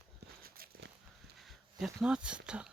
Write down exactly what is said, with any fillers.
п'ятнадцята